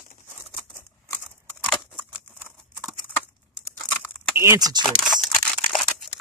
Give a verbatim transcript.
Antitrix.